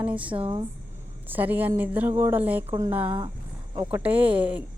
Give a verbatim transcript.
కనీసం సరిగా నిద్ర కూడా లేకుండా ఒకటే